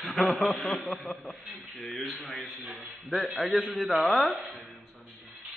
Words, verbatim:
네, 열심히 하겠습니다. 네, 알겠습니다. 네.